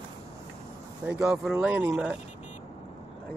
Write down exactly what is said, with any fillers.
Thank God for the landing mat.